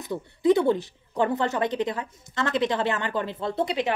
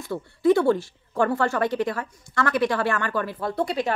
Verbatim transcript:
তো তুই তো বলিস কর্মফল সবাইকে পেতে হয়, আমাকে পেতে হবে, আমার কর্মের ফল তোকে পেতে